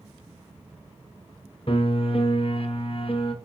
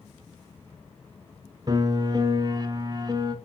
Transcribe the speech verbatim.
(no speech)